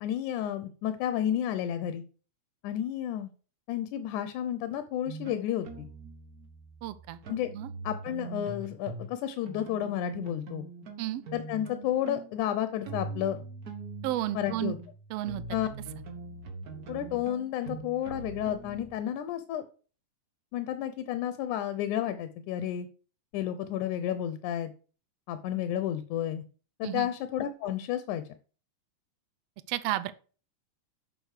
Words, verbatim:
आणि अ, मग त्या वहिनी आलेल्या घरी आणि अ, त्यांची भाषा म्हणतात ना थोडीशी वेगळी होती. हो का? म्हणजे मग? आपण अ, अ, कसं शुद्ध थोडं मराठी बोलतो. हं. तर त्यांचं थोडं गावाकडचं आपलं टोन, मराठी टोन, होतं. टोन होता हां. का तसा? थोडा टोन त्यांचा थोडा वेगळा होता आणि त्यांना ना मग असं म्हणतात ना, की त्यांना असं वा वेगळं वाटायचं, की "अरे, हे लोकं थोडं वेगळं बोलतायत, आपण वेगळं बोलतोय." तर हं, त्या हं. अशा थोड्या कॉन्शियस व्हायच्या. अच्छा घाबरा